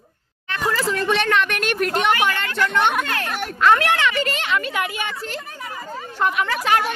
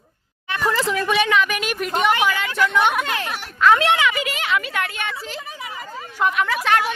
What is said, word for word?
এখনো সুইমিং পুলে নামেনি ভিডিও করার জন্য। আমিও নামিনি, আমি দাঁড়িয়ে আছি। সব আমরা চার